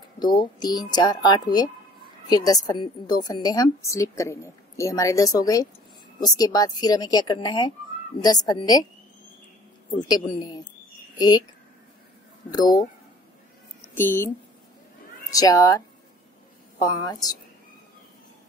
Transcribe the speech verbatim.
दो तीन चार आठ हुए, फिर दस फंद, दो फंदे हम स्लिप करेंगे। ये हमारे दस हो गए। उसके बाद फिर हमें क्या करना है, दस फंदे उल्टे बुनने हैं। एक, दो, तीन, चार, पाँच,